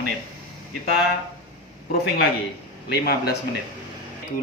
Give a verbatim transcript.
menit. Kita proofing lagi lima belas menit.